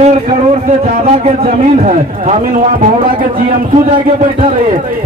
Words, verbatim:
डेढ़ करोड़ से ज्यादा के जमीन है, हम इन वहाँ भोड़ा के जीएमसी जाके बैठा रहे।